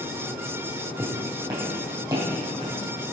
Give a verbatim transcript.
(no speech)